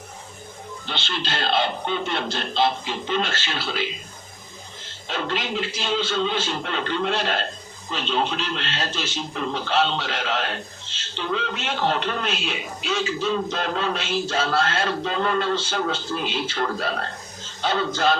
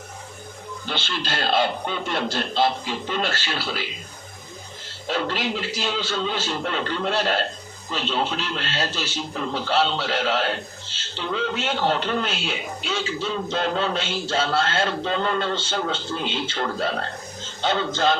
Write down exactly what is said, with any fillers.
जो सुविधाएं आपको उपलब्ध है आपके पूर्ण क्षीण हो रही है। और गरीब व्यक्ति है वो सब सिंपल होटल में रह रहा है, कोई झोपड़ी में है तो सिंपल मकान में रह रहा है, तो वो भी एक होटल में ही है। एक दिन दोनों नहीं जाना है और दोनों ने वो सब वस्तुएं ही छोड़ जाना है। अब जाना